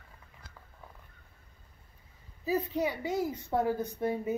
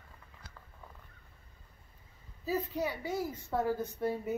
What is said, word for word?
This can't be, sputtered the Spoon Bee.